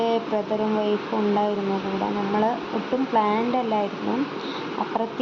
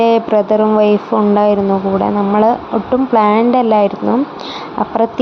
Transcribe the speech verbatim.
ബ്രദറും വൈഫും ഉണ്ടായിരുന്നു കൂടെ. നമ്മൾ ഒട്ടും പ്ലാൻഡ് അല്ലായിരുന്നു. അപ്പുറത്ത്